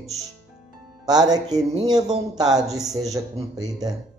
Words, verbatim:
para que minha vontade seja cumprida.